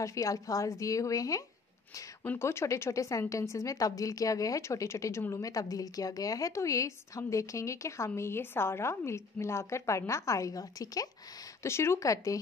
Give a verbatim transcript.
हरफी अल्फाज दिए हुए हैं, उनको छोटे छोटे सेंटेंसेस में तब्दील किया गया है, छोटे छोटे जुमलों में तब्दील किया गया है। तो ये हम देखेंगे कि हमें ये सारा मिल मिलाकर पढ़ना आएगा। ठीक है, तो शुरू करते हैं।